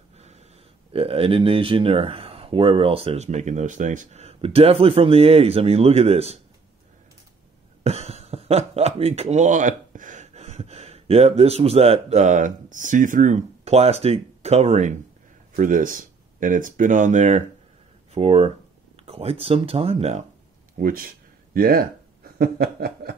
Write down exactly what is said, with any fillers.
an Indonesian or wherever else there's making those things. But definitely from the eighties. I mean, look at this. I mean, come on. Yep, this was that uh, see-through plastic covering for this. And it's been on there for quite some time now. Which, yeah.